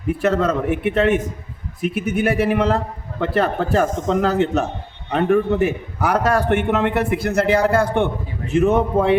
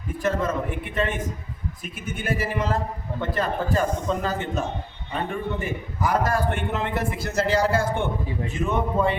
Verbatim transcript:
Discharge बरोबर एक्केचाळीस. C किती दिलाय त्यांनी मला पचास पचास तो पन्नास घेतला. अंडर रूटमध्ये आर काय असतो इकॉनॉमिकल सेक्शनसाठी आर काय असतो झिरो पॉईंट